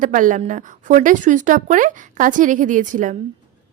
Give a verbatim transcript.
পারলাম না, ফোনটা সুইচ অফ করে কাছে রেখে দিয়েছিলাম।